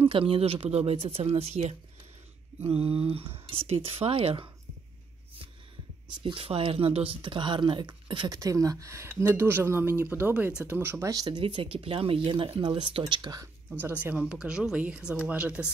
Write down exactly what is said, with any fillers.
Мені дуже подобається. Це в нас є Spitfire. Spitfire, вона досить така гарна, ефективна. Не дуже воно мені подобається, тому що, бачите, дивіться, які плями є на, на листочках. От зараз я вам покажу, ви їх зауважите